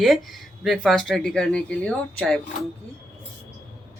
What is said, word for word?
ये breakfast ready करने के लिए और चाय बनाऊंगी।